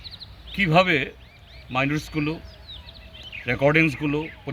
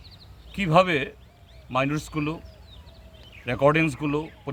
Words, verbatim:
কিভাবে মাইনর্সগুলো রেকর্ডিংসগুলো